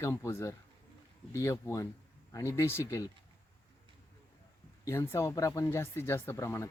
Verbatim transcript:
composer, D F one आणि देशी kelp यांचा वापर आपण जास्तीत जास्त प्रमाणात